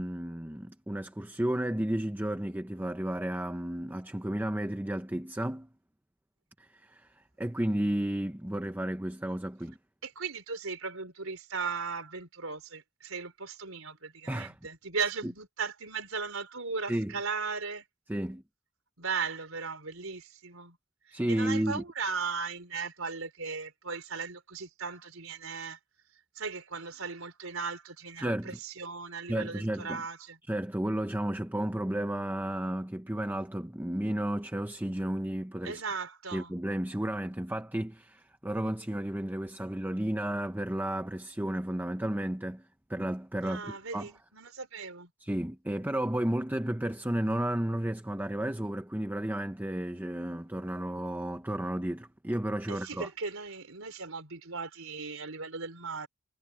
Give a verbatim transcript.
mm, un'escursione di dieci giorni che ti fa arrivare a, a cinquemila metri di altezza e quindi vorrei fare questa cosa qui. E quindi tu sei proprio un turista avventuroso, sei l'opposto mio praticamente. Ti piace buttarti in mezzo alla natura, Sì, scalare? sì, Bello però, bellissimo. E non hai sì, paura in Nepal che poi salendo così tanto ti viene, sai che quando sali molto in alto ti viene la certo, pressione a livello certo, del certo, torace? certo, quello diciamo c'è poi un problema che più va in alto, meno c'è ossigeno, quindi potresti Esatto. avere problemi sicuramente. Infatti loro consigliano di prendere questa pillolina per la pressione fondamentalmente, per la, per Ah, vedi, l'altitudine. non lo sapevo. Sì, eh, però poi molte pe- persone non, non riescono ad arrivare sopra e quindi praticamente cioè, tornano, tornano dietro. Io però ci Eh vorrei sì, provare. perché noi, noi siamo abituati a livello del mare.